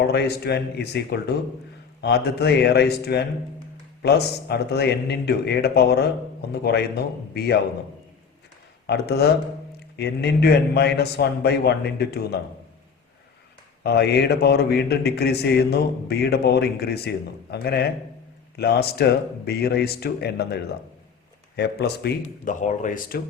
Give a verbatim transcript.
all raised to n is equal to ആദ്യത്തത് a raised to n plus അടുത്തത് n into എയുടെ power ഒന്ന് കുറയുന്നു ബി ആവുന്നു. അടുത്തത് n into N minus one by one into two എന്നാണ്. എയുടെ പവർ വീണ്ടും ഡിക്രീസ് ചെയ്യുന്നു, ബിയുടെ പവർ ഇൻക്രീസ് ചെയ്യുന്നു. അങ്ങനെ last B raise to N എന്ന് എഴുതാം. A plus B the whole raise to